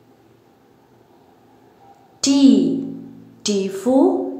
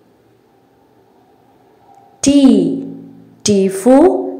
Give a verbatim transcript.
T. T for